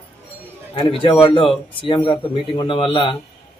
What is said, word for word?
ఆయన విజయవాడలో సీఎం గారితో మీటింగ్ ఉండడం వల్ల